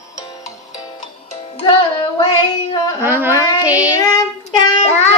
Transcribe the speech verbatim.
The way away. Uh-huh. Okay.